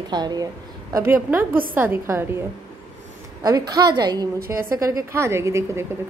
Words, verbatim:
दिखा रही है, अभी अपना गुस्सा दिखा रही है, अभी खा जाएगी मुझे, ऐसे करके खा जाएगी। देखो देखो देखो